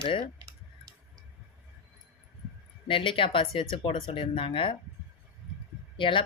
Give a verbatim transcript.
Doctor. நெல்லிக்காய் பாசி வச்சு போட சொல்லியிருந்தாங்க. இலை